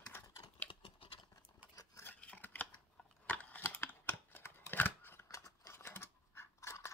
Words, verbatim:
(no speech)